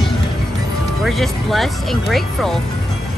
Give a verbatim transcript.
We're just blessed and grateful.